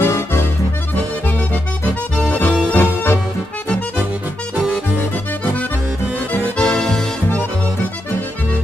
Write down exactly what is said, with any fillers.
(no speech)